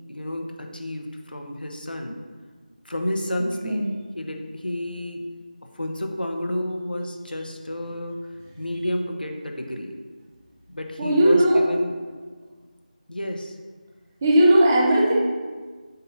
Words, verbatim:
you know, achieved from his son, from his son's name. He did he Funsuk Wangdo was just a medium to get the degree, but Oh, he you was know, given yes. you, you know everything.